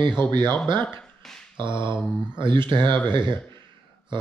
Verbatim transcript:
Hobie Outback. Um, I used to have a